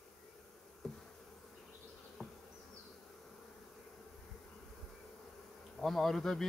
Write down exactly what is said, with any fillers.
Ama arada bir